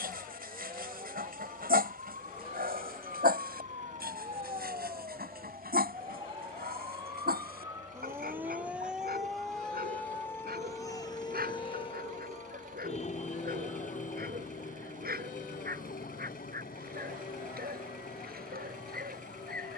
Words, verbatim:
(no speech)